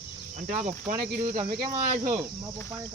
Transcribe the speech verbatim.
અને તારા પપ્પાને કીધું તમે કેમ આવ્યા છો? મારા પપ્પાને